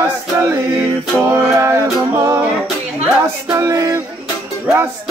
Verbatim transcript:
Rasta live forevermore. Rasta live, Rasta.